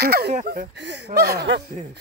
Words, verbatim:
Oh, shit.